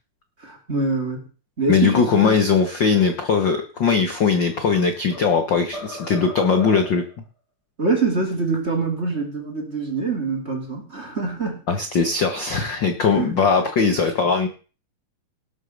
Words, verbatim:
Ouais, ouais, ouais. Mais Mais du c'est coup, comment ils ont fait une épreuve, comment ils font une épreuve, une activité en rapport avec, c'était docteur Mabou là tous les coups. ouais, c'est ça, c'était Docteur Mabou, je vais te demander de deviner, mais même pas besoin. Ah, c'était sûr. Et comme, bah après, ils auraient pas rendu.